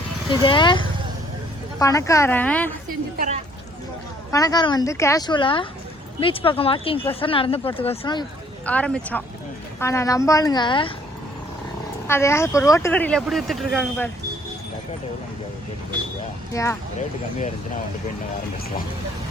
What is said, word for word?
இது பணக்காரன் பணக்காரன் வந்து கேஷுவலாக பீச் பக்கம் வாக்கிங்கோசரம் நடந்து போகிறதுக்கோசரம் ஆரம்பித்தான். ஆனால் நம்பாளுங்க அதை இப்போ ரோட்டு கடையில் எப்படி வித்துட்டு இருக்காங்க பாரு. யா ரேட்டு கம்மியாக இருந்துச்சுன்னா வந்து போய் ஆரம்பிச்சிடலாம்.